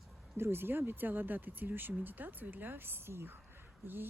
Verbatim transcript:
Друзі, я обіцяла дати цілющу медитацію для всіх. Її